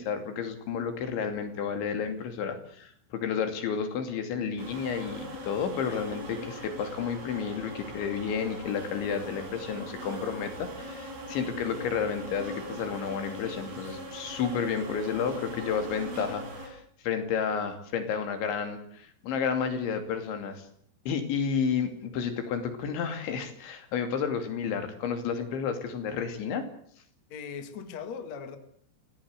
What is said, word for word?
porque eso es como lo que realmente vale de la impresora, porque los archivos los consigues en línea y, y todo, pero realmente que sepas cómo imprimirlo y que quede bien y que la calidad de la impresión no se comprometa, siento que es lo que realmente hace que te salga una buena impresión. Entonces, súper bien por ese lado, creo que llevas ventaja frente a, frente a una gran, una gran mayoría de personas. Y, y pues yo te cuento que una vez a mí me pasó algo similar. ¿Conoces las impresoras que son de resina? He escuchado, la verdad.